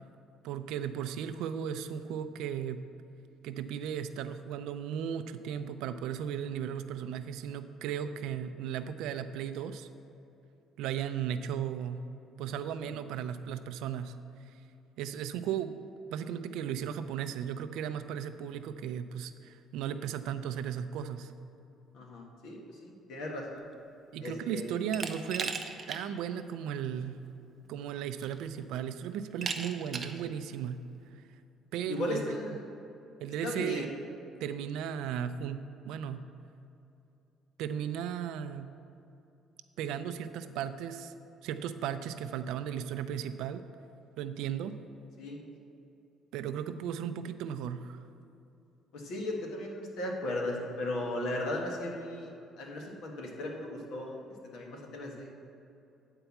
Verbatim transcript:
porque de por sí el juego es un juego que, que te pide estarlo jugando mucho tiempo para poder subir de nivel a los personajes, y no creo que en la época de la Play dos lo hayan hecho pues algo ameno para las, las personas. Es, es un juego básicamente que lo hicieron japoneses. Yo creo que era más para ese público que pues no le pesa tanto hacer esas cosas. Ajá, sí, pues sí, tienes razón. Y creo es que la historia no fue tan buena como el como la historia principal. La historia principal es muy buena, es buenísima. Pero igual está, el D L C termina jun, bueno, termina pegando ciertas partes, ciertos parches que faltaban de la historia principal. Lo entiendo. Sí. Pero creo que pudo ser un poquito mejor. Pues sí, yo, yo también estoy de acuerdo, pero la verdad, así a mí, al menos en cuanto a la historia, me gustó este, también bastante la serie.